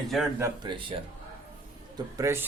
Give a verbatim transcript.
measure the pressure. तो pressure